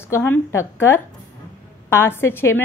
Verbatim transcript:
इसको हम ढककर पाँच से छः मिनट